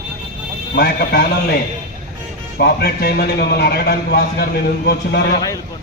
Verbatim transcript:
మా యొక్క ప్యానల్ని కోఆపరేట్ చేయమని మిమ్మల్ని అడగడానికి వాసు గారు మేము ఎందుకు వచ్చున్నారు.